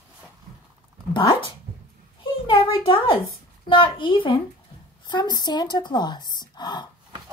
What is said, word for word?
But he never does, not even from Santa Claus.